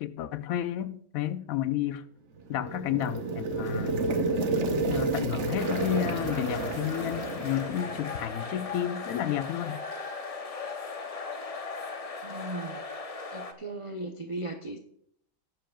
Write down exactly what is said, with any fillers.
thì tôi thuê ấy, thuê xong rồi đi đào các cánh đồng để mà uh, tận hưởng hết cái uh, vẻ đẹp của thiên nhiên, rồi cũng chụp ảnh check in rất là đẹp luôn. Ừ. Ok, vậy thì bây giờ chị